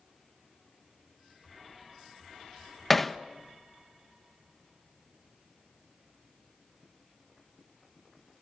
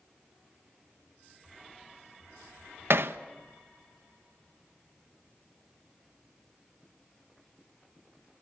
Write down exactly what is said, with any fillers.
(no speech)